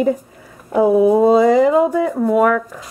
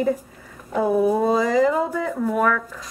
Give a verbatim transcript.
a little bit more